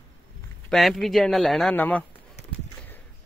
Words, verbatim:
pump भी जेना लेना नवा